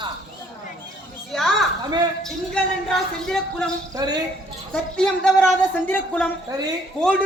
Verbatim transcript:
சிங்கன் என்றால் சந்திர குலம். சரி. சத்தியம் தவறாத சந்திர குலம். சரி. கோடு